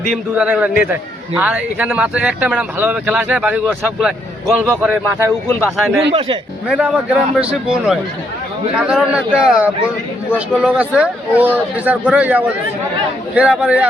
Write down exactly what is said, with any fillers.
ডিম দুধ আনা নিয়ে যায়। আর এখানে মাত্র একটা ম্যাডাম ভালোভাবে খেলা আসে, বাকিগুলো সবগুলো গল্প করে, মাথায় উকুন বাসায় নেয়। ম্যাডাম আমার গ্রামবাসী বোন হয়, সাধারণ একটা বয়স্ক লোক আছে, ও বিচার করে ফের আবার